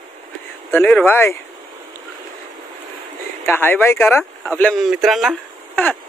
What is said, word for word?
तन्वीर भाई का hi bye करा आपल्या मित्रांना.